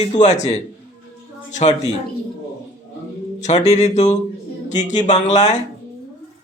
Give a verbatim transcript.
ঋতু আছে ছটি ছটি ঋতু কি কি বাংলায়